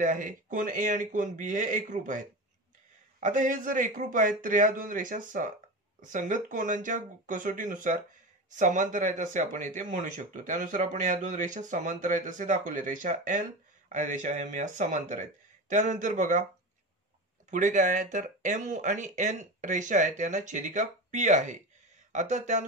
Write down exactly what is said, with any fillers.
आहे, कोन ए आणि कोन बी हे एकरूप आहेत. आता हे जर एकरूप आहेत तर या दोन रेषा संगत कोनांच्या कसोटीनुसार समांतर आहेत असे आपण येथे म्हणू शकतो. त्यानुसार आपण या दोन रेषा समांतर आहेत असे दाखवले. रेषा एल आणि रेषा एम या समांतर आहेत. त्यानंतर बघा पुढे काय आहे तर एम आणि एन रेषा आहेत, यांना छेदिका पी आहे. आता त्या